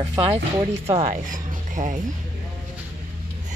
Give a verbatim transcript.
five forty-five. Okay.